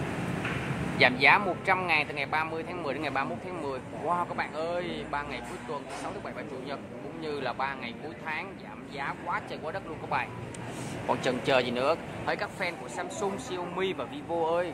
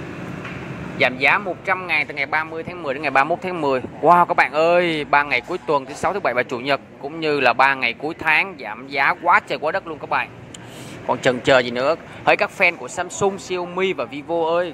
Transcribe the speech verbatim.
Giảm giá một trăm ngàn từ ngày ba mươi tháng mười đến ngày ba mươi mốt tháng mười. Wow các bạn ơi, ba ngày cuối tuần thứ sáu, thứ bảy và chủ nhật cũng như là ba ngày cuối tháng giảm giá quá trời quá đất luôn các bạn. Còn chần chờ gì nữa. Hỡi các fan của Samsung, Xiaomi và Vivo ơi,